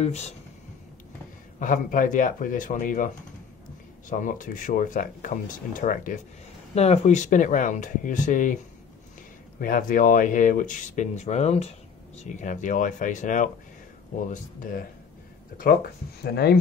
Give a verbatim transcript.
I haven't played the app with this one either, so I'm not too sure if that comes interactive. Now if we spin it round, you see we have the eye here which spins round, so you can have the eye facing out, or the, the, the clock, the name.